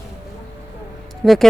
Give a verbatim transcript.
Ve que